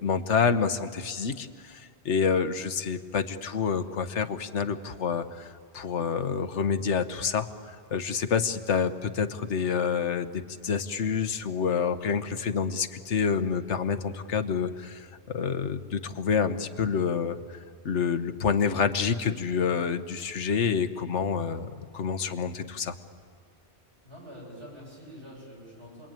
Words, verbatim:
mentale, ma santé physique et heu, je sais pas du tout, heu, quoi faire au final pour, heu, pour, heu, remédier à tout ça. Heu, je sais pas si tu as peut-être des, heu, des petites astuces ou, heu, rien que le fait d'en discuter, heu, me permette en tout cas de, heu, de trouver un petit peu le le le point névralgique du, heu, du sujet et comment, heu, comment surmonter tout ça. Non, bah, déjà merci, déjà je je l'entends